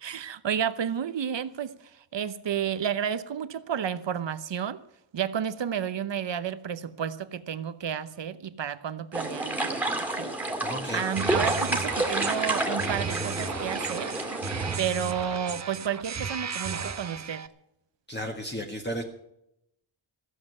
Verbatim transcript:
Oiga, pues muy bien, pues este, le agradezco mucho por la información. Ya con esto me doy una idea del presupuesto que tengo que hacer y para cuándo planear mi viaje. Ok, Am, ahora te aviso que tengo un par de cosas que hacer, pero pues cualquier cosa me comunico con usted. claro que sí, aquí estaré